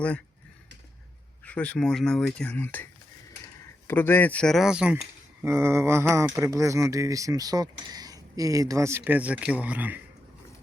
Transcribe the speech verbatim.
але щось можна витягнути. Продається разом, вага приблизно дві тисячі вісімсот і двадцять п'ять за кілограм.